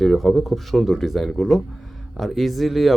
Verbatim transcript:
হবে, খুব সুন্দর ডিজাইনগুলো। আর ইজিলি